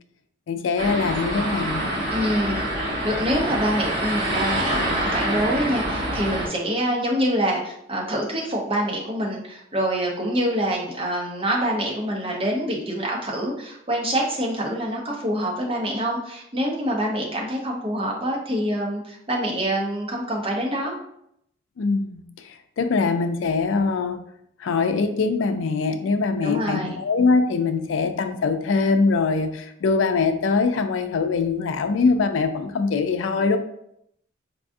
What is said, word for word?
Bạn sẽ làm như thế nào? Ừm, được nếu mà ba mẹ của mình ba mẹ phản đối á nha, thì mình sẽ, a, giống như là, ờ, thử thuyết phục ba mẹ của mình, rồi, ờ, cũng như là, ờ, nói ba mẹ của mình là đến viện dưỡng lão thử, quan sát xem thử là nó có phù hợp với ba mẹ hông. Nếu như mà ba mẹ cảm thấy không phù hợp á, thì, ờ, ba mẹ, ờ, không cần phải đến đó. Ừm, tức là mình sẽ, ờ, hỏi ý kiến ba mẹ, nếu ba Đúng mẹ phản rồi. đối á thì mình sẽ tâm sự thêm, rồi đưa ba mẹ tới tham quan thử viện dưỡng lão, nếu như ba mẹ vẫn không chịu thì thôi, đúng